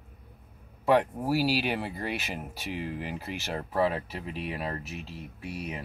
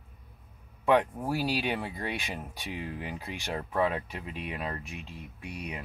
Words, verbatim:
But we need immigration to increase our productivity and our G D P and